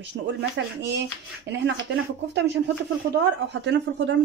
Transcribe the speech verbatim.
مش نقول مثلا ايه ان احنا حطينا في الكفته مش هنحط في الخضار، او حطينا في الخضار